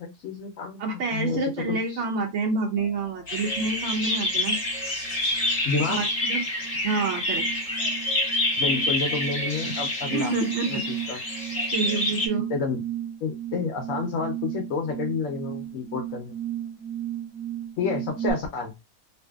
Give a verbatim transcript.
हर चीज में काम अब पैर वो सिर्फ तो चलने के काम आते हैं, भागने के काम आते हैं, लिखने के काम नहीं आते ना। दिमाग दिमाग सिर्फ हाँ करेक्ट। बिल्कुल जो तुमने लिए। अब अगला मैं पूछता हूँ ठीक है पूछो। एकदम इतने आसान सवाल पूछे, दो सेकंड में लगे मैं रिपोर्ट करने। ठीक है, सबसे आसान